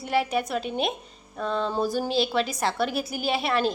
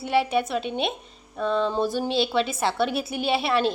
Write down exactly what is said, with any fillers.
त्याच वाटीने मोजून मी एक वाटी साखर घेतलेली आहे आणि